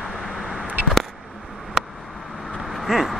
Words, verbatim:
Hmm.